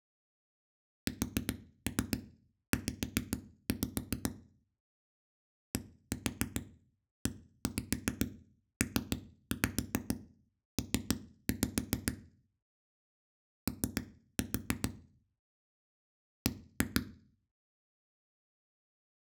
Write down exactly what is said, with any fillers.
(no speech)